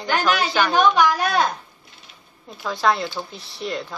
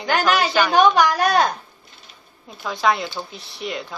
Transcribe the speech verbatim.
奶奶剪头发了。你头上有头皮屑。